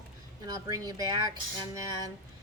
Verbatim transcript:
and I'll bring you back, and then